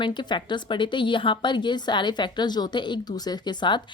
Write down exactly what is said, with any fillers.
development के factors पढ़े थे, यहाँ पर ये सारे फैक्टर्स जो थे एक दूसरे के साथ